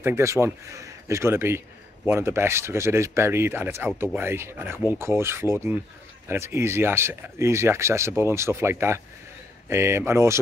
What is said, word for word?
I think this one is going to be one of the best because it is buried and it's out the way and it won't cause flooding and it's easy, easy accessible and stuff like that. Um, and also